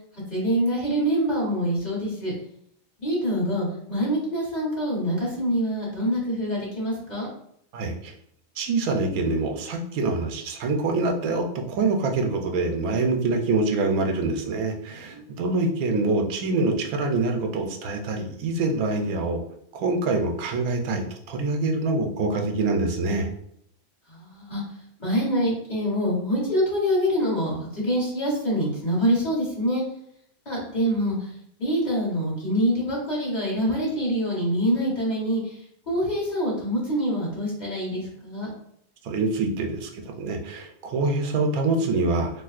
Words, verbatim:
発言が減るメンバーもいそうです。リーダーが前向きな参加を促すにはどんな工夫ができますか？はい。小さな意見でも、さっきの話参考になったよと声をかけることで前向きな気持ちが生まれるんですね。どの意見もチームの力になることを伝えたり、以前のアイデアを今回も考えたいと取り上げるのも効果的なんですね。ああ、前の意見をもう一度取り上げるのも発言しやすさにつながりそうですね。あ、でも、リーダーのお気に入りばかりが選ばれているように見えないために、公平さを保つにはどうしたらいいですか？それについてですけどもね、公平さを保つには、